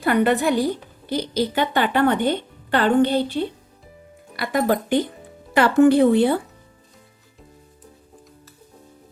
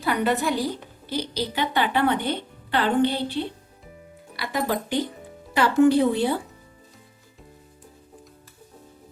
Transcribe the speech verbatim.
थंड झाली की एका ताटामध्ये काढून घ्यायची। आता बट्टी तापून घेऊया।